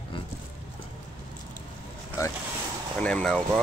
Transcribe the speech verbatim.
Rồi, anh em nào có